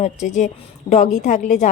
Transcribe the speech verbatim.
হচ্ছে যে ডগি থাকলে